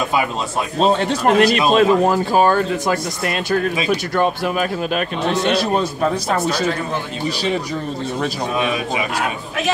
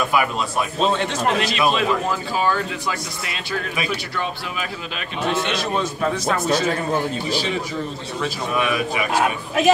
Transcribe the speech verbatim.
fiberless life. Well, at this point, and then you play the one card that's like the stand trigger to put your drop zone back in the deck and reset. The issue was by this time we should have we should have drew the original. Uh,